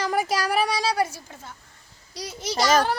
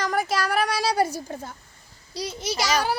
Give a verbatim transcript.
നമ്മുടെ ക്യാമറമാനെ പരിചയപ്പെടുത്താം. ഈ ഈ ക്യാമറ